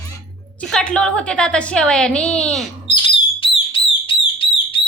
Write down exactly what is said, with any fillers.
चिकट लोळ होते आता शेवयानी.